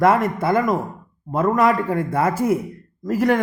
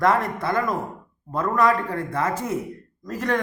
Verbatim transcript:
దాని తలను మరునాటికని దాచి మిగిలిన